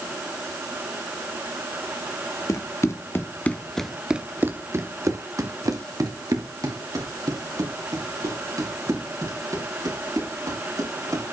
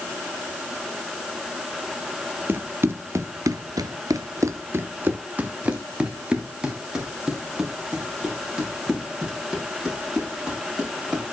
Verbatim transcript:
(no speech)